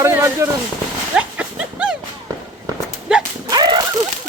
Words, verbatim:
പറഞ്ഞു